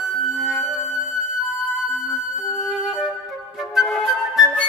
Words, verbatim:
(no speech)